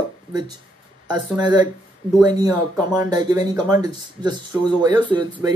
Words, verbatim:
which as soon as I do any uh, command, I give any command, it just shows over here. So it's very